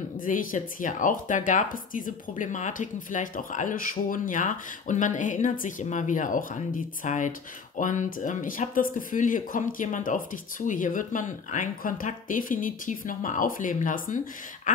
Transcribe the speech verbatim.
sehe ich jetzt hier auch. Da gab es diese Problematiken vielleicht auch alle schon, ja. Und man erinnert sich immer wieder auch an die Zeit. Und ähm, ich habe das Gefühl, hier kommt jemand auf dich zu. Hier wird man einen Kontakt definitiv nochmal aufleben lassen.